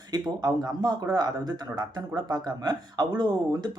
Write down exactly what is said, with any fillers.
இப்போ அவங்க அம்மா கூட, அதாவது தன்னோட அத்தன் கூட பார்க்காம அவ்வளோ வந்து